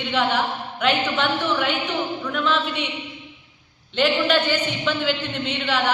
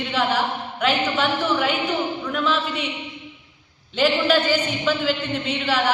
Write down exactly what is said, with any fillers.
తిరగాల రైతు బంధు రైతు రుణమాఫీని లేకుండా చేసి ఇబ్బంది పెట్టింది మీరు కాదా?